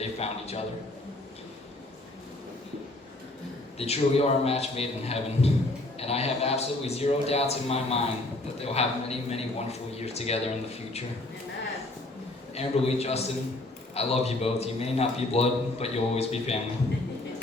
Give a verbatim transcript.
they found each other. They truly are a match made in heaven, and I have absolutely zero doubts in my mind that they'll have many, many wonderful years together in the future. Amberly, Justin, I love you both. You may not be blood, but you'll always be family.